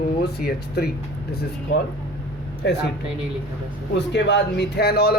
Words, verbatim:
O C H three, this is called acid. उसके बाद methanol